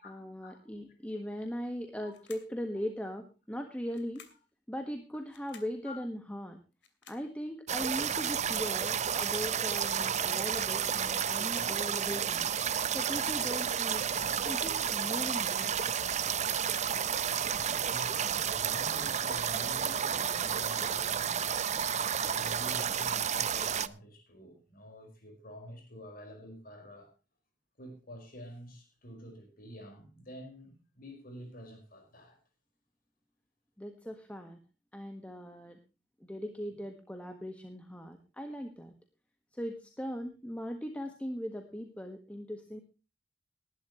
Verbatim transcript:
Uh, e- even I uh, checked later, not really, but it could have waited an hour. I think I need to be clear about uh, my available and unavailable time, so people don't feel I'm just ignoring them. boundaries too. You know, if you promise to available for uh, quick questions two to three p m, then be fully present for that. That's a fair and uh, dedicated collaboration hour. I like that. So it's turned multitasking with the people into